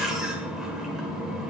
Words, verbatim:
(no speech)